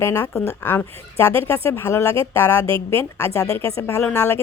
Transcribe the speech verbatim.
না, কিন্তু যাদের কাছে ভালো লাগে তারা দেখবেন, আর যাদের কাছে ভালো না লাগে